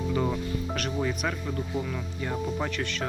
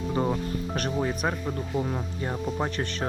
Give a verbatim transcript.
до живої церкви духовно, я побачив, що